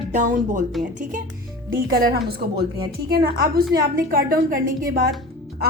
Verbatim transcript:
Down बोलते हैं, ठीक है, डी कलर हम उसको बोलते हैं, ठीक है ना। अब उसने आपने कट डाउन करने के बाद